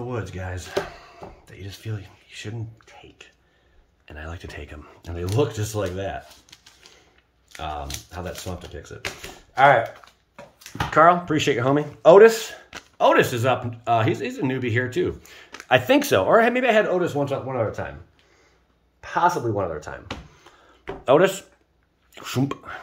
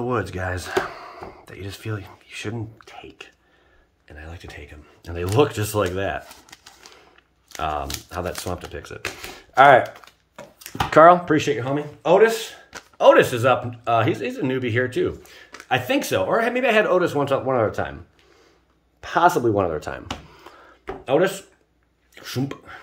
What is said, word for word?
the woods, guys, that you just feel like you shouldn't take. And I like to take them. And they look just like that. Um, how that swamp depicts it. All right. Carl, appreciate you, homie. Otis. Otis is up. Uh, he's, he's a newbie here, too. I think so. Or maybe I had Otis one, one other time. Possibly one other time. Otis.